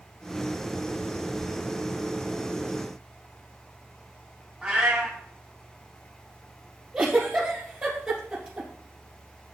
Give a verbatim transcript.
(no speech)